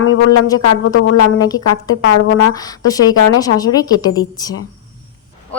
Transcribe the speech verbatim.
আমি বললাম যে কাটবো, তো বললো আমি নাকি কাটতে পারবো না, তো সেই কারণে শাশুড়ি কেটে দিচ্ছে।